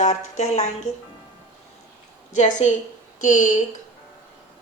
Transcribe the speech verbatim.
पदार्थ कहलाएंगे, जैसे केक,